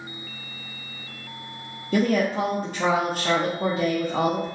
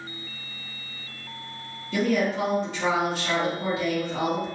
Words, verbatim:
Juliet followed the trial of Charlotte Corday with all the